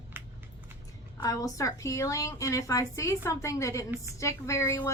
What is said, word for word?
I will start peeling, and if I see something that didn't stick very well,